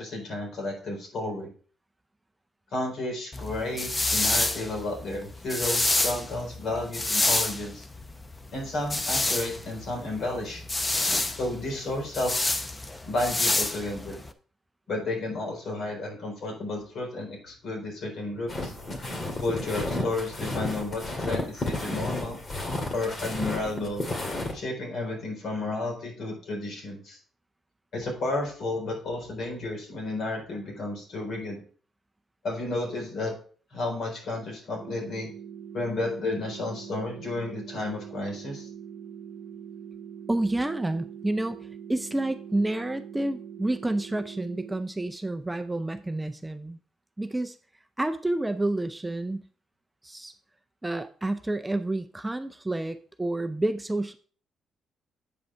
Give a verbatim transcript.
Giant collective story. Context, creates the narrative about their heroes, struggles, values, and origins, and some accurate and some embellished. So these stories help bind people together, but they can also hide uncomfortable truths and exclude the certain groups. Cultural stories depend on what society is normal or admirable, shaping everything from morality to traditions. It's a powerful but also dangerous when the narrative becomes too rigid. Have you noticed that how much countries completely reinvent their national story during the time of crisis? Oh, yeah. You know, it's like narrative reconstruction becomes a survival mechanism. Because after revolution, s- uh, after every conflict or big social